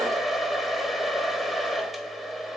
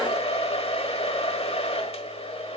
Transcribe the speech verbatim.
(no speech)